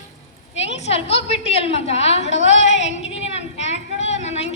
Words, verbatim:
ಹೆಂಗ್ ಸರ್ಕೋಗ್ಬಿಟ್ಟಿಯಲ್ ಮಗ? ನೋಡವ ಹೆಂಗಿದೀನಿ ನನ್ನ ಪ್ಯಾಂಟ್ ನೋಡು, ನನ್ನ